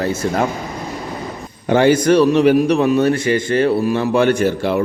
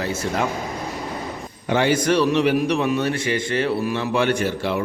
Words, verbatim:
Rice ഇടാം. Rice ഒന്ന് വെന്ത് വന്നതിന് ശേഷമേ ഒന്നാം പാൽ ചേർക്കാവുള്ളൂ.